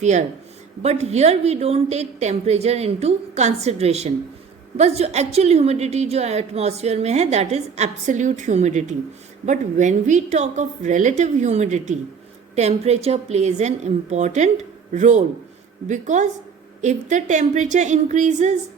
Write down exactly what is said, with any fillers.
fear. But here we don't take temperature into consideration. बस जो actual humidity जो atmosphere में है, that is absolute humidity. But when we talk of relative humidity, temperature plays an important role, because if the temperature increases,